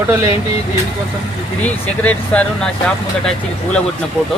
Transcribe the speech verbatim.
ఫోటోలు ఏంటి దీనికోసం ఇది సెక్రటరీ సార్ నా షాప్ ముందట వచ్చి పూల కొట్టిన ఫోటో.